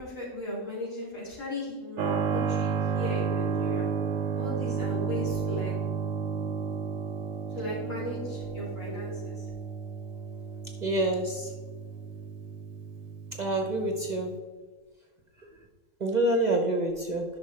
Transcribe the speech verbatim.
perfect way of managing it, especially in our country here in Nigeria. All these are ways to like to like manage your finances. Yes, I agree with you. I totally agree with you.